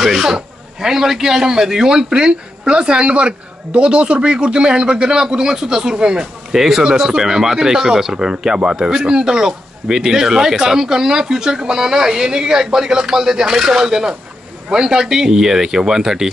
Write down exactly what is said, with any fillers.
Hand work की item है, you want print plus hand work, दो दो सौ रुपए की कुर्ती में हैंड वर्क दे रहे हैं, मैं आपको दूंगा एक सौ दस रुपए में, एक सौ दस रुपए में, मात्र एक सौ दस रुपए में। क्या बात है, विद इंटरलॉक, विद इंटरलॉक के साथ काम करना, फ्यूचर का बनाना, ये नहीं कि एक बार गलत माल दे दे, हमेशा माल देना। वन थर्टी, ये देखिए वन थर्टी